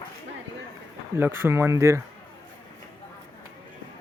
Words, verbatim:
लक्ष्मी मंदिर